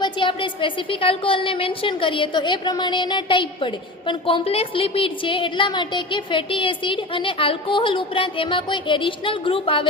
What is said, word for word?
પછી આપણે specific આલ્કોહોલને mention કરીએ તો એ પ્રમાણે એના ટાઈપ પડે, પણ કોમ્પ્લેક્સ લિપિડ છે એટલા માટે કે ફેટી એસિડ અને આલ્કોહોલ ઉપરાંત એમાં કોઈ એડિશનલ ગ્રુપ આવે